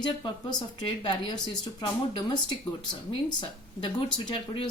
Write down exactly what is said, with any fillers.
Major purpose of trade barriers is to promote domestic goods. Means the goods which are produced